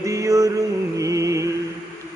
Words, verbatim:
ഒരുങ്ങി